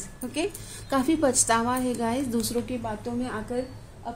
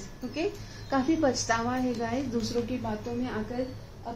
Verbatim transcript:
okay, काफी पछतावा है गाइस दूसरों की बातों में आकर